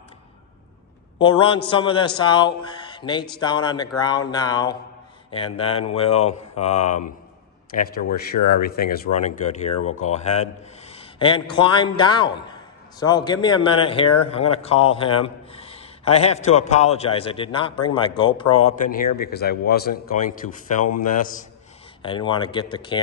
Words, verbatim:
We'll run some of this out. Nate's down on the ground now, and then we'll, um, after we're sure everything is running good here, we'll go ahead and climb down. So give me a minute here. I'm gonna call him. I have to apologize. I did not bring my GoPro up in here because I wasn't going to film this. I didn't want to get the camera